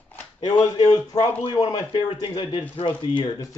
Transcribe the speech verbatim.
It was it was probably one of my favorite things I did throughout the year. Just